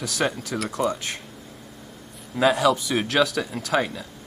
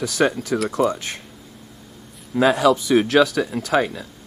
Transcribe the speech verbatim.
to set into the clutch. And that helps to adjust it and tighten it.